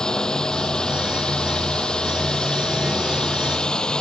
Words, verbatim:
(no speech)